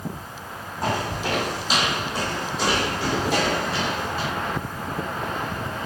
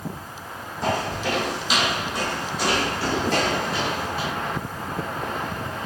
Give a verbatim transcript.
(no speech)